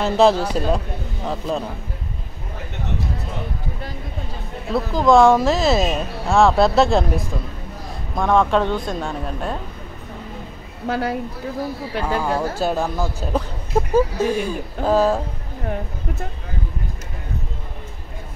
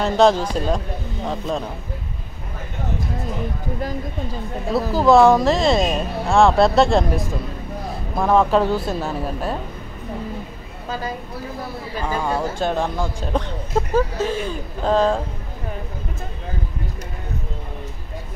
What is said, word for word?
ఇందా చూసిలా అట్లానే లుక్ బాగుంది, పెద్దగా కనిపిస్తుంది మనం అక్కడ చూసిన దానికంటే. వచ్చాడు అన్న వచ్చాడు.